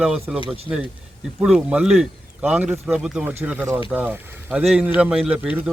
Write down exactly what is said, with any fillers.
వ్యవస్థలోకి వచ్చినాయి. ఇప్పుడు మళ్ళీ కాంగ్రెస్ ప్రభుత్వం వచ్చిన తర్వాత అదే ఇందిరమ్మ ఇండ్ల పేరుతో